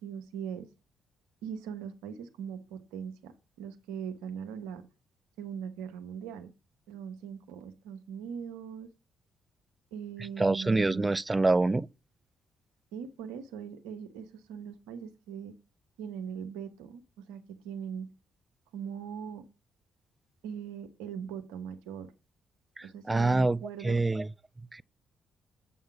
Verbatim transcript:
sí o sí es. Y son los países como potencia los que ganaron la Segunda Guerra Mundial. Son cinco: Estados Unidos, Estados eh, Unidos no está en la ONU. sí, por eso e- e- esos son los países que tienen el veto, o sea, que tienen como eh, el voto mayor. O sea, si hay un Ah, ok. acuerdo,